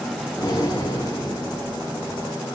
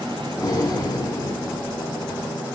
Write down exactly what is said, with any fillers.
(no speech)